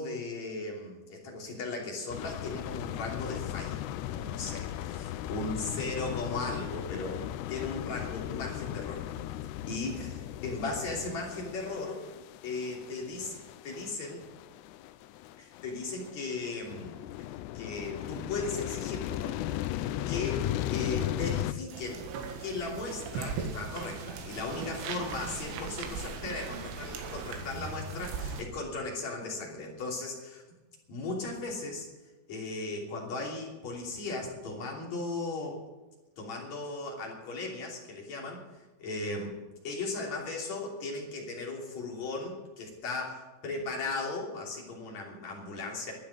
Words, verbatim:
de esta cosita en la que soplas tiene un rango de fallo, no sé, un cero como algo, pero tiene un rango, un margen de error. Y en base a ese margen de error, eh, te, dic te dicen, te dicen que, que tú puedes exigir que eh, verifiquen que la muestra está correcta. Y la única forma cien por ciento certera de contrastar la muestra es contra un examen de sangre. Entonces, muchas veces, eh, cuando hay policías tomando, tomando alcoholemias, que les llaman, eh, ellos además de eso tienen que tener un furgón que está preparado, así como una ambulancia